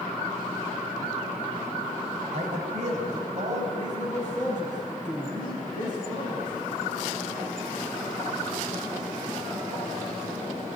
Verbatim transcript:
I appeal to all reasonable soldiers to read this